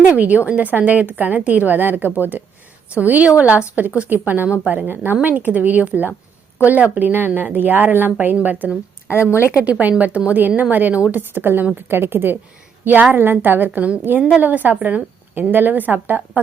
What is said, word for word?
இந்த வீடியோ இந்த சந்தேகத்துக்கான தீர்வாக தான் இருக்க போகுது. ஸோ வீடியோவை லாஸ்ட் வரைக்கும் ஸ்கிப் பண்ணாமல் பாருங்கள். நம்ம இன்றைக்கி இந்த வீடியோ ஃபுல்லாக கொள்ளு அப்படின்னா என்ன, அது யாரெல்லாம் பயன்படுத்தணும், அதை முளைக்கட்டி பயன்படுத்தும் போது என்ன மாதிரியான ஊட்டச்சத்துக்கள் நமக்கு கிடைக்குது, யாரெல்லாம் தவிர்க்கணும், எந்த அளவு சாப்பிடணும், எந்த அளவு சாப்பிட்டா